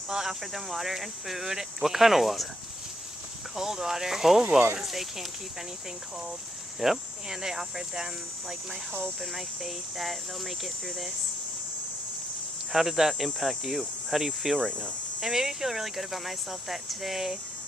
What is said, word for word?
Well, I offered them water and food. What and kind of water? Cold water. Cold water. Because they can't keep anything cold. Yep. And I offered them like my hope and my faith that they'll make it through this. How did that impact you? How do you feel right now? It made me feel really good about myself that today